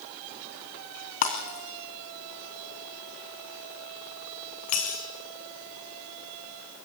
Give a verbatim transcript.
(no speech)